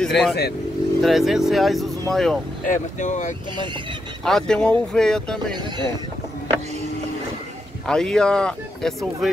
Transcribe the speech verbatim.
trezentos. trezentos reais os maior. É, mas tem uma... Tem uma... Ah, tem uma uveia também, né? É. Aí a, essa uveia